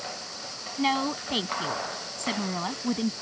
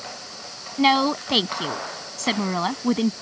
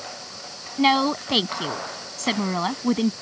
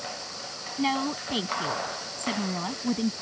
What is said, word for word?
No, thank you, said Marilla with